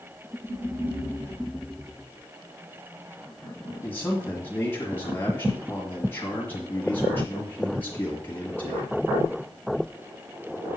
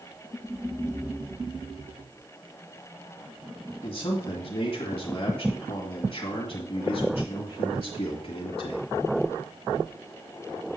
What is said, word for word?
And sometimes nature has lavished upon them charms and beauties which no human skill can imitate.